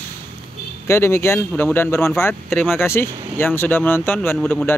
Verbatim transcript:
Oke, demikian, mudah-mudahan bermanfaat. Terima kasih yang sudah menonton dan mudah-mudahan